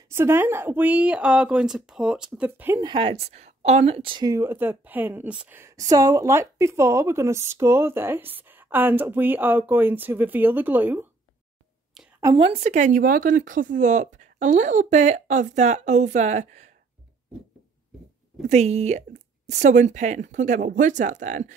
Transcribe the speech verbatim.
So then we are going to put the pin heads onto the pins. So like before, we're going to score this and we are going to reveal the glue. And once again, you are going to cover up a little bit of that over the sewing pin. Couldn't get my words out then.